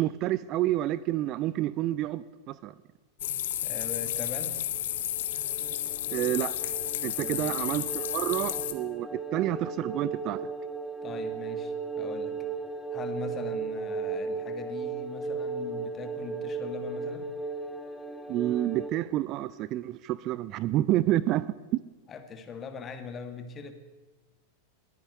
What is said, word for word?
مفترس قوي، ولكن ممكن يكون بيقعد مثلا يعني. آه، تعبان؟ آه لا، انت كده عملت مره والتانيه هتخسر البوينت بتاعتك. طيب ماشي، هقول لك. هل مثلا آه، الحاجه دي مثلا بتاكل بتشرب لبن مثلا؟ بتاكل اه بس اكيد ما بتشربش لبن. آه، بتشرب لبن عادي، ما اللبن بيتشرب.